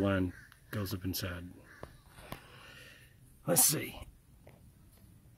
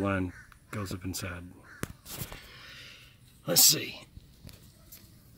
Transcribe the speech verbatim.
line goes up inside. Let's see.